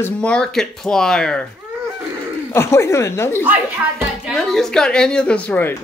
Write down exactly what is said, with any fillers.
Markiplier. Oh, wait a minute. None of you I had that down. None of you's got any of this right.